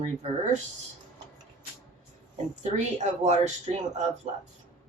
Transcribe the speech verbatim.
reverse, and three of water, stream of love.